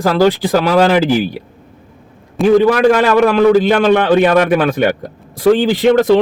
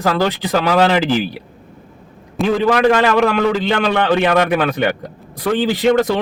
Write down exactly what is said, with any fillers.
സന്തോഷിച്ച് സമാധാനമായിട്ട് ജീവിക്കുക. ഇനി ഒരുപാട് കാലം അവർ നമ്മളോട് ഇല്ല എന്നുള്ള ഒരു യാഥാർത്ഥ്യം മനസ്സിലാക്കുക. സോ ഈ വിഷയം ഇവിടെ